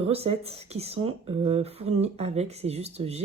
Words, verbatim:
recettes qui sont euh, fournies avec, c'est juste génial.